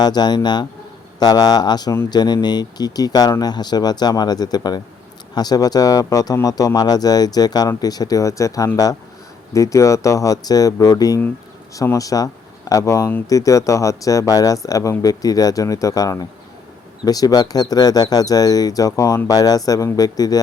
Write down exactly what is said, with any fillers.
জানি না, তারা আসুন জেনে নেই কি কি কারণে হাঁসের বাচ্চা মারা যেতে পারে। হাঁসের বাচ্চা প্রথমত মারা যায় যে কারণটি সেটি হচ্ছে ঠান্ডা, দ্বিতীয়ত হচ্ছে ব্রিডিং সমস্যা এবং তৃতীয়ত হচ্ছে ভাইরাস এবং ব্যাকটেরিয়া জনিত কারণে। বেশিরভাগ ক্ষেত্রে দেখা যায় যখন ভাইরাস এবং ব্যাকটেরিয়া